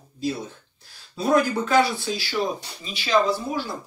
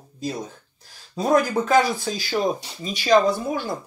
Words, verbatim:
белых. Ну, вроде бы кажется, еще ничья возможна.